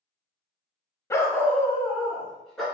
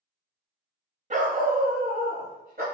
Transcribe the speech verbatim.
(no speech)